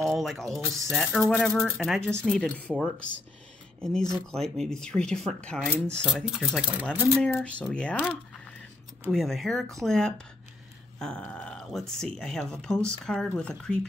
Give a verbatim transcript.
all like a whole set or whatever, and I just needed forks. And these look like maybe three different kinds, so I think there's like eleven there, so yeah. We have a hair clip. Uh, let's see, I have a postcard with a creepy